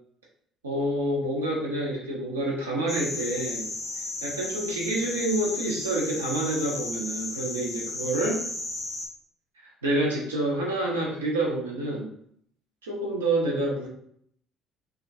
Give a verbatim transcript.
어, 뭔가 그냥 이렇게 뭔가를 담아낼 때 약간 좀 기계적인 것도 있어. 이렇게 담아내다 보면은. 그런데 이제 그거를 내가 직접 하나하나 그리다 보면은 조금 더 내가